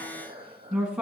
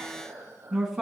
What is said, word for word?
Nor